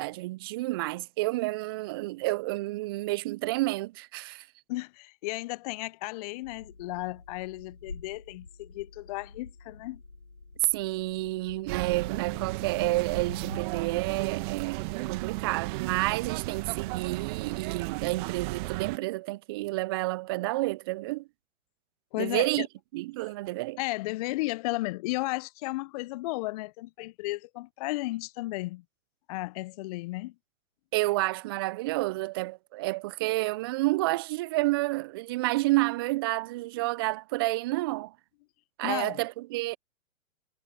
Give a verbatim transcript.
Demais. Eu mesmo, eu, eu me mesmo tremendo. E ainda tem a, a lei, né? A, a L G P D tem que seguir tudo à risca, né? Sim, né? Não é qualquer L G P D é, é complicado, mas a gente tem que seguir e a empresa, toda empresa tem que levar ela ao pé da letra, viu? Pois deveria, nem tudo, mas deveria. É, deveria, pelo menos. E eu acho que é uma coisa boa, né? Tanto para a empresa quanto para a gente também, a, essa lei, né? Eu acho maravilhoso, até é porque eu não gosto de ver meu, de imaginar meus dados jogados por aí, não. Aí, não. Até porque